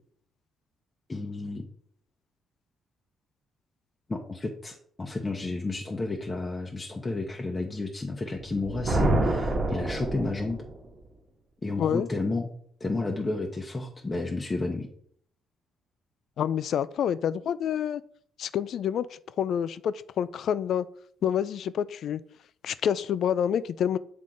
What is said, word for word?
Et non, en fait en fait, non, j'ai je me suis trompé avec la je me suis trompé avec la la guillotine. En fait, la kimura, c'est il a chopé ma jambe et en gros, Ouais. tellement tellement la douleur était forte, bah, je me suis évanoui. Ah, mais c'est hardcore, et t'as le droit de. C'est comme si demain tu prends le. Je sais pas, tu prends le crâne d'un. Non, vas-y, je sais pas, tu. Tu casses le bras d'un mec et tellement